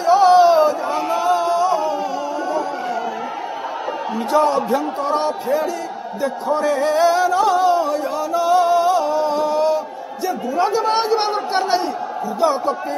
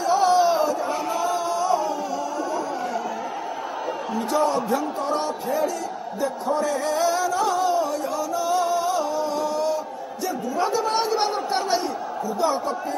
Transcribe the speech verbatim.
निज अभ्यंतर फेरी देख रे नयन जे दूर जमा दरकार नहीं हृदय कपी